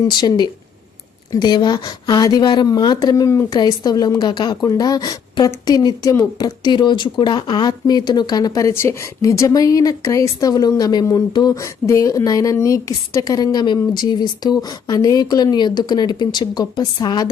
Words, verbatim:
ఉంచండి దేవా. ఆదివారం మాత్రమే మేము క్రైస్తవులంగా కాకుండా ప్రతి నిత్యము ప్రతిరోజు కూడా ఆత్మీయతను కనపరిచే నిజమైన క్రైస్తవులంగా మేము ఉంటూ దే నాయన నీకు ఇష్టకరంగా మేము జీవిస్తూ అనేకులను ఎద్దుకు నడిపించే గొప్ప సాధ